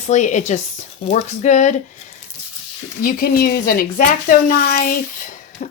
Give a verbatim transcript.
It just works good. You can use an X-Acto knife.